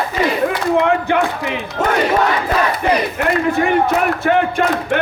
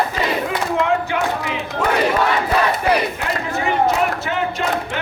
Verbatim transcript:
We want justice! We want justice! এই মিছিল চলছে চলবে।